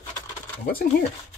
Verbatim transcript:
What's in here?